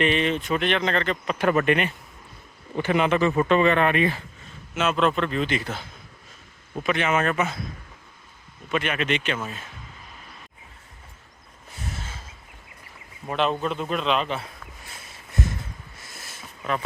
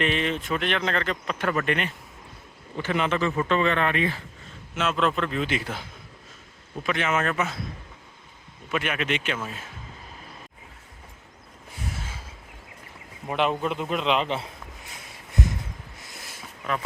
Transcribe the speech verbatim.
ਤੇ ਛੋਟੇ ਝਰਨੇ ਕਰਕੇ ਪੱਥਰ ਵੱਡੇ ਨੇ, ਉੱਥੇ ਨਾ ਤਾਂ ਕੋਈ ਫੋਟੋ ਵਗੈਰਾ ਆ ਰਹੀ ਹੈ, ਨਾ ਪ੍ਰੋਪਰ ਵਿਊ ਦਿਖਦਾ। ਉੱਪਰ ਜਾਵਾਂਗੇ ਆਪਾਂ, ਉੱਪਰ ਜਾ ਕੇ ਦੇਖ ਕੇ ਆਵਾਂਗੇ। ਬੜਾ ਉਗੜ ਦੁਗੜ ਰਾਹ ਆ।